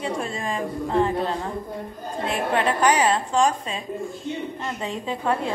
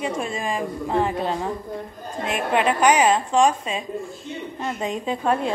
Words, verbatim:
थोड़ी देर में बना के लाना। एक पराठा खाया सॉस से, हाँ दही से खा लिया।